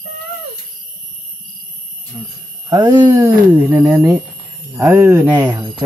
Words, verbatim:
ừ nè nè nè ừ nè